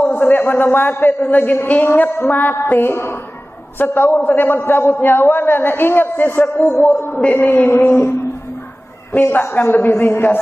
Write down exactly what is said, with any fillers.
setiap mana mati terus naging ingat mati. Setahun setiap mana cabut nyawa dan ingat sisa kubur ini ini. Mintakan lebih ringkas.